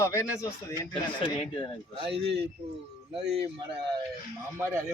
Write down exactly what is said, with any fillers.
awareness వస్తుంది ఏంటి ఇది ఇప్పుడు ఉన్నది మన మహమ్మారి అదే